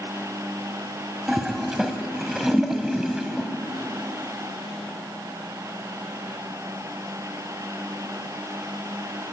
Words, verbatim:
(no speech)